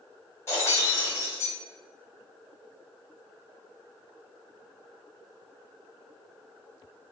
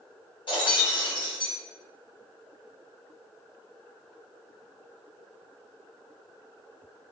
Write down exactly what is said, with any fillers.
(no speech)